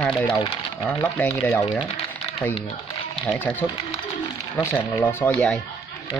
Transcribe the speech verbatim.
đời đầu đó, lốc đen như đời đầu vậy đó, thì hãng sản xuất nó sẽ là lò xo dài